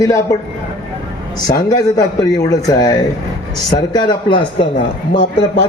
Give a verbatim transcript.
आपण सांगायचं तात्पर्य एवढंच आहे, सरकार आपलं असताना मग आपल्याला